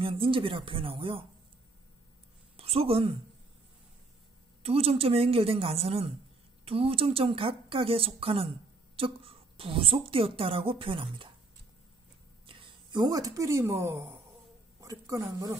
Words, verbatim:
인접이라고 표현하고요. 부속은 두 정점에 연결된 간선은 두 정점 각각에 속하는, 즉 부속되었다라고 표현합니다. 용어가 특별히 뭐 어렵거나 한 거는